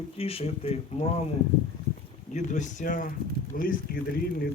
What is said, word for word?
Тішити маму, дідуся, близьких, рідних.